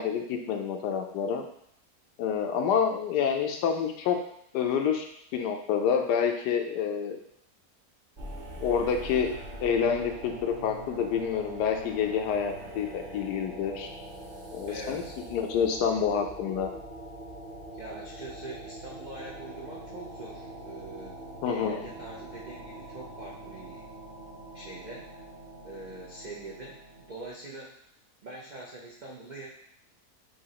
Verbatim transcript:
gedib gitmədim o tərəflərə. Amma yəni İstanbul çox övülür bir noktada. Belki e, oradaki eğlence kültürü farklıdır, bilmiyorum. Belki gece hayatıyla ilgilidir. E, sen ne düşünüyorsun İstanbul hakkında? Ya açıkçası İstanbul'a ayak uydurmak çok zor. Ee, hı hı. Eğlence tarzı dediğim gibi çok farklı bir şeyde, e, seviyede. Dolayısıyla ben şahsen İstanbul'da